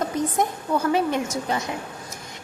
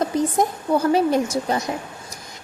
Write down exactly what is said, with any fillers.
Piece है वो हमें मिल चुका है।